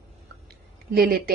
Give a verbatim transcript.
ले लेते